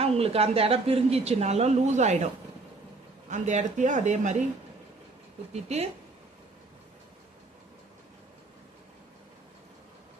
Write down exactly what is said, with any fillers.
உங்களுக்கு அந்த இடம் பிரிஞ்சிச்சுனாலும் லூஸ் ஆகிடும். அந்த இடத்தையும் அதே மாதிரி குத்திட்டு